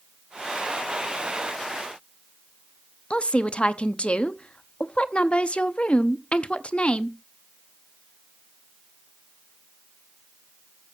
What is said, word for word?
I'll see what I can do. What number is your room, and what name?